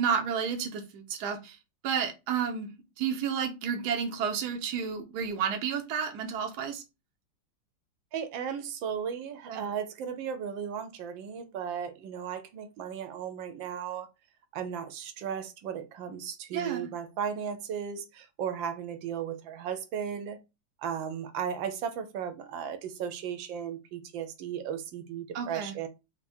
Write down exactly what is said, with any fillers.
not related to the food stuff, but um, do you feel like you're getting closer to where you want to be with that mental health wise? I am slowly. Okay. Uh, it's gonna be a really long journey, but you know, I can make money at home right now. I'm not stressed when it comes to Yeah. my finances or having to deal with her husband. Um, I, I suffer from uh, dissociation, P T S D, O C D, Okay. depression.